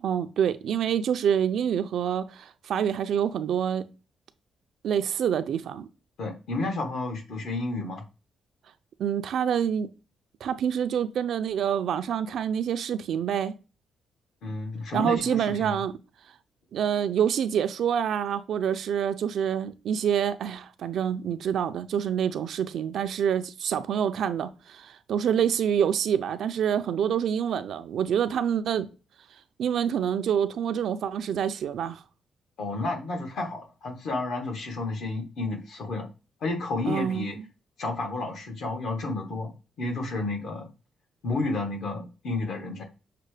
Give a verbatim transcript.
哦，对，因为就是英语和法语还是有很多类似的地方。对，你们家小朋友有学英语吗？嗯，他的他平时就跟着那个网上看那些视频呗，嗯，什么类型然后基的视频呢？本上，呃，游戏解说呀，或者是就是一些，哎呀，反正你知道的，就是那种视频，但是小朋友看的都是类似于游戏吧，但是很多都是英文的，我觉得他们的英文可能就通过这种方式在学吧。哦，那那就太好了，他自然而然就吸收那些英语的词汇了，而且口音也嗯。比找法国老师教要正得多，因为都是那个母语的那个英语的人在。